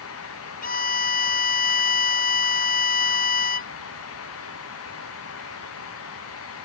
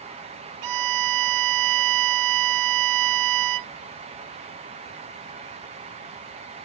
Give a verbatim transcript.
(no speech)